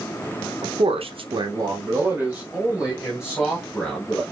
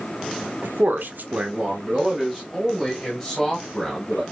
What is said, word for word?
Of course, explained Longbill, it is only in soft ground that